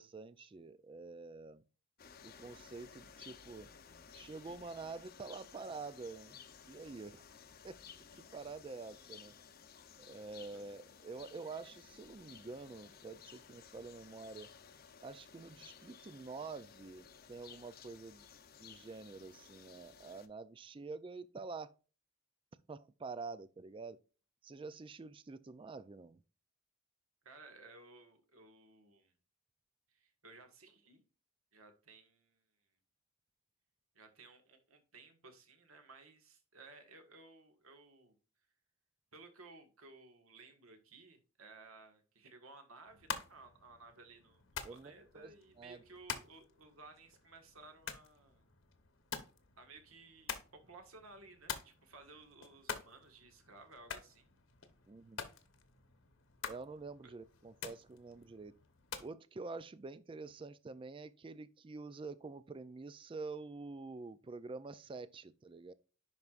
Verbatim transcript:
interessante é, o conceito de tipo, chegou uma nave e tá lá parada. E aí? Que parada é essa, né? É, eu, eu acho, se eu não me engano, pode ser que me falhe a memória, acho que no Distrito nove tem alguma coisa do gênero, assim, a, a nave chega e tá lá, tá lá parada, tá ligado? Você já assistiu o Distrito nove, não? Cara, eu, eu, eu já assisti, já tem, já tem um, um- um tempo assim, né? Mas é, eu, eu, eu, pelo que eu, que eu lembro aqui, é, que chegou uma nave, né? Uma, uma nave ali no, no Eu não planeta conheço e meio nada. que o- o- os aliens começaram a, a meio que populacionar ali, né? Tipo, fazer os, os humanos de escravo, algo assim. Uhum. É, Eu não lembro direito, confesso que eu não lembro direito. Outro que eu acho bem interessante também é aquele que usa como premissa o programa sete, tá ligado?